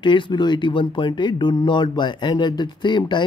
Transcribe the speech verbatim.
trades below eighty-one point eight, do not buy. And at the same time